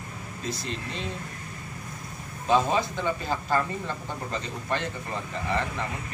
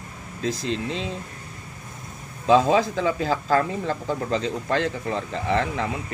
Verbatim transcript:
di sini bahwa setelah pihak kami melakukan berbagai upaya kekeluargaan, namun